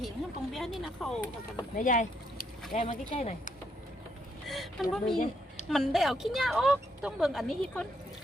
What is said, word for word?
หินข้างตรงเบี้ยนี่นะเขาไหนยายยายมาใกล้ๆหน่อยมันว่ามีมันได้เอาขี้หญ้าออกต้องเบิ่งอันนี้ที่คน